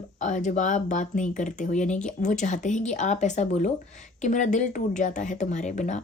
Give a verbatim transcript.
जब आप बात नहीं करते हो, यानी कि वो चाहते हैं कि आप ऐसा बोलो कि मेरा दिल टूट जाता है तुम्हारे बिना,